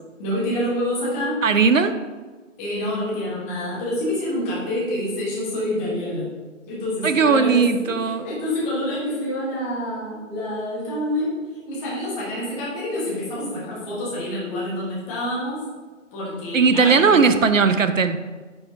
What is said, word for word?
No me tiraron huevos acá. ¿Harina? Eh, no, no me tiraron nada, pero sí me hicieron un cartel que dice yo soy italiana. Entonces, ¡Ay, qué una vez, bonito! entonces cuando una vez se va la, la alcalde, mis amigos sacan ese cartel y nos empezamos a sacar fotos ahí en el lugar en donde estábamos, porque ¿En nada, italiano o en español el cartel?